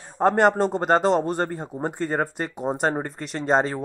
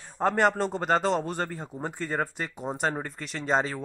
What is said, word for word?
अब मैं आप लोगों को बताता हूँ अबू धाबी हुकूमत की तरफ से कौन सा नोटिफिकेशन जारी हुआ